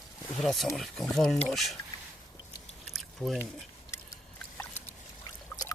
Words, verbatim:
Wracam rybką, wolność, płynie.